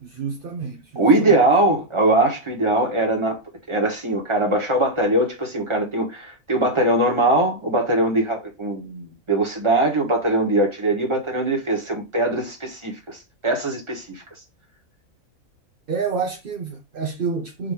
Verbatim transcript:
Justamente, O justamente. ideal, eu acho que o ideal era, na, era assim, o cara baixar o batalhão, tipo assim, o cara tem o, tem o batalhão normal, o batalhão de ra- com velocidade, o batalhão de artilharia e o batalhão de defesa. São pedras específicas, peças específicas. É, eu acho que acho que eu, tipo um